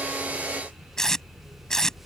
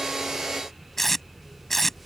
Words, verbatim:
(no speech)